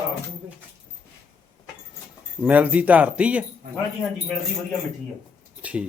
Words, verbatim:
ਮਿਲਦੀ ਧਾਰਤੀ ਹੈ? ਹਾਂਜੀ ਹਾਂਜੀ ਮਿਲਦੀ ਵਧੀਆ ਮਿੱਠੀ ਆ। ਠੀਕ।